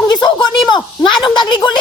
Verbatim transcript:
Gisugo nimo nganong nagligo